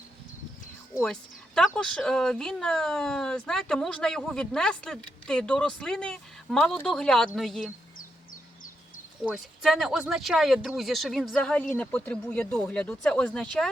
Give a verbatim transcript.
Ось. Також він, знаєте, можна його віднести до рослини малодоглядної. Ось. Це не означає, друзі, що він взагалі не потребує догляду. Це означає,